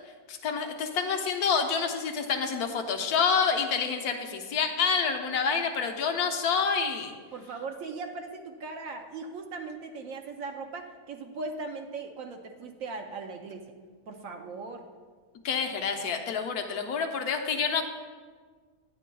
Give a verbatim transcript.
Te están haciendo, yo no sé si te están haciendo Photoshop, inteligencia artificial o alguna vaina, pero yo no soy. Por favor, si ahí aparece tu cara. Y justamente tenías esa ropa que supuestamente cuando te fuiste a, a la iglesia. Por favor. Qué desgracia, te lo juro, te lo juro por Dios que yo no...